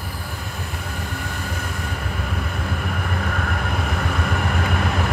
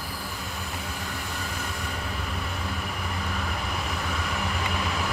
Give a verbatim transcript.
(no speech)